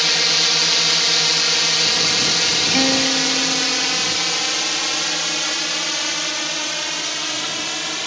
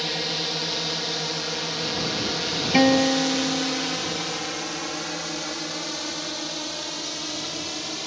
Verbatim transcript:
(no speech)